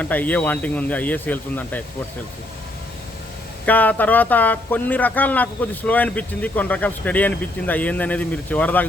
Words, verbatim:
అంటే అయ్యే వాంటింగ్ ఉంది, అయ్యే సేల్స్ ఉందంట, ఎక్స్పోర్ట్ సేల్స్. ఇంకా తర్వాత కొన్ని రకాలు నాకు కొద్దిగా స్లో అనిపించింది, కొన్ని రకాలు స్టడీ అనిపించింది. అయ్యింది అనేది మీరు చివరిదాకా